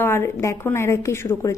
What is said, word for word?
আর দেখো না এরা কি শুরু করে